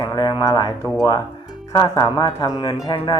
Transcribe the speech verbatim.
แข็งแรงมาหลายตัวข้าสามารถทำเงินแท่งได้